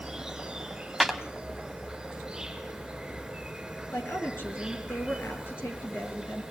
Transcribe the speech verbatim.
Like other children, they were apt to take the bed with them